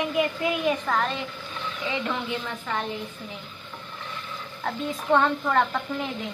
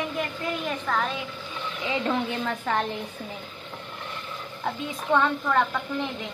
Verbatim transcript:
फिर ये सारे ऐड होंगे मसाले इसमें। अभी इसको हम थोड़ा पकने देंगे।